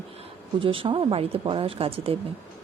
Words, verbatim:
পুজোর সময় বাড়িতে পড়ার কাজে দেবে।